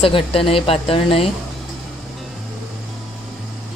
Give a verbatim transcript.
घट्ट नाही, पातळ नाही.